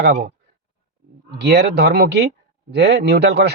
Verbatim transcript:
লাগাবো। গিয়ারের ধর্ম কি, যে নিউট্রাল করা